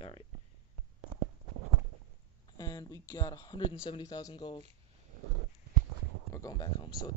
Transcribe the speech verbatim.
Alright. And we got one hundred seventy thousand gold. We're going back home. So